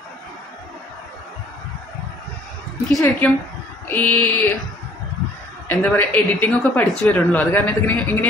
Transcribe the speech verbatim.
എനിക്ക് ശരിക്കും ഈ എന്താ പറയുക എഡിറ്റിംഗ് ഒക്കെ പഠിച്ചു വരുമല്ലോ, അത് കാരണം ഇതിങ്ങനെ ഇങ്ങനെ